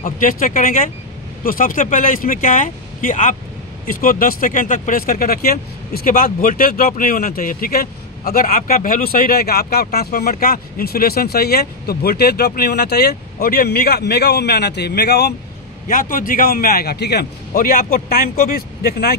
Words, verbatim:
अब test check करेंगे तो सबसे पहले इसमें क्या है कि आप इसको दस सेकेंड तक प्रेस करके रखिए। इसके बाद वोल्टेज ड्रॉप नहीं होना चाहिए, ठीक है। अगर आपका वैल्यू सही रहेगा, आपका ट्रांसफार्मर का इंसुलेशन सही है तो वोल्टेज ड्रॉप नहीं होना चाहिए और ये मेगा मेगा ओम में आना चाहिए। मेगा ओम या तो जीगा ओम में आएगा, ठीक है। और ये आपको टाइम को भी देखना है